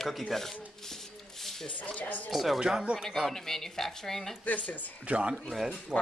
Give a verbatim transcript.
cookie cutter. This is just. Oh, so John, look. We're going to go um, into manufacturing. This is. John, red.